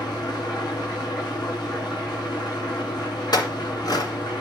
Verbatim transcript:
(no speech)